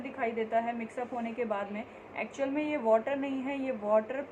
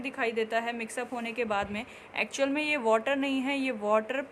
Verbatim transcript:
दिखाई देता है मिक्सअप होने के बाद में, एक्चुअल में ये वाटर नहीं है, ये वाटर